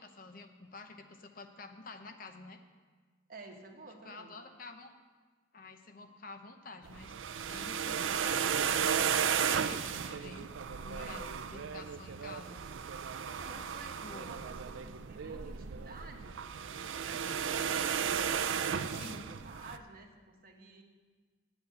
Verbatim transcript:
Passar o dia baixa e depois você pode ficar à vontade na casa, né? É, isso é boa Tipo, eu também. adoro ficar à vontade. Ah, isso é bom ficar à vontade, mas Não tem ninguém fazendo nada no de ficar inverno, só que em é nada, casa. não tem nada, Mas por exemplo, ninguém uma faz pessoa nada que em não tem muita dezembro, que é nada. intimidade, você consegue ter mais intimidade, né? Você consegue